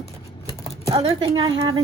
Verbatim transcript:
Other thing I have in